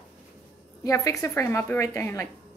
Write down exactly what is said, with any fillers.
Yeah, fix the frame. I'll be right there in like